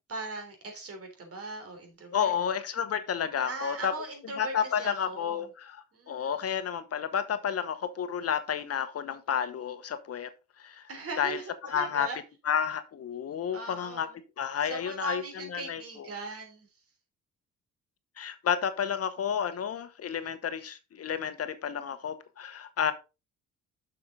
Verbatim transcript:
Parang extrovert ka ba o introvert? Oo, extrovert talaga ako. Ah, ako Tapos nung introvert bata pa kasi lang ako. ako oo, Hmm. kaya naman pala. Bata pa lang ako puro latay na ako ng palo sa puwet. Dahil sa Talaga? pangangapit baha oo, Oo. pangangapit bahay. So, Ayun na ayun marami ng kang nanay ko. kaibigan. Bata pa lang ako ano, elementary s elementary pa lang ako, ah